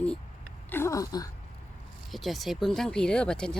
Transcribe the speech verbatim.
นี่อ๋อๆจะใส่เบิ่งทั้งผีเด้อบัดท่าน